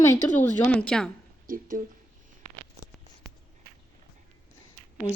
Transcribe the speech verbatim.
metro douze canım kam. Gittim.